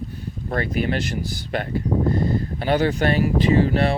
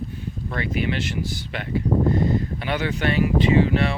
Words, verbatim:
break the emissions spec. Another thing to know